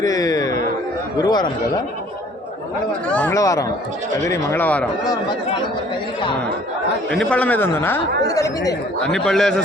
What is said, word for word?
గురువారం కదా, మంగళవారం కదిరి మంగళవారం. ఎన్ని పళ్ళ మీద ఉందనా? అన్ని పళ్ళు వేసే